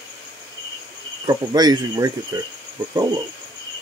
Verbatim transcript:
A couple of days, you can make it to Bacolo.